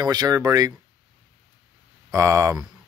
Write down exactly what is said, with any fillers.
I wish everybody um,